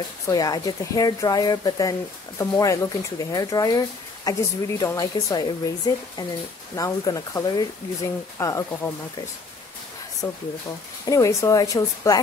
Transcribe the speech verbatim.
So yeah, I did the hair dryer, but then the more I look into the hair dryer, I just really don't like it, so I erase it, and then now we're gonna color it using uh, alcohol markers. So beautiful. Anyway, so I chose black